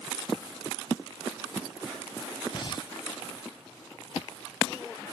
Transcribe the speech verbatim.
(no speech)